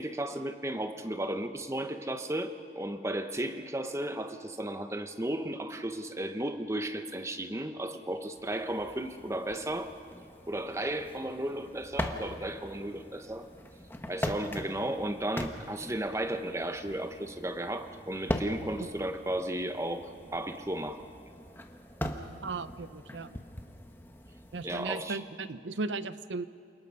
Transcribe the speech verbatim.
Klasse mitnehmen. Hauptschule war dann nur bis neunte Klasse und bei der zehnten Klasse hat sich das dann anhand eines Notenabschlusses, äh, Notendurchschnitts entschieden. Also du brauchtest drei Komma fünf oder besser oder drei Komma null und besser. Ich glaube drei Komma null und besser. Weiß ja auch nicht mehr genau. Und dann hast du den erweiterten Realschulabschluss sogar gehabt und mit dem konntest du dann quasi auch Abitur machen. Ah, okay, gut, ja. Ja, ja, ja ich, mein, ich wollte eigentlich aufs Gymnasium.